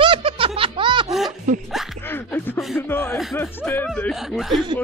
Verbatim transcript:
I don't know, I'm not standing. What do you want?